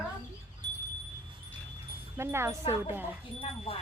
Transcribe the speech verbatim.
มะนาวโซดา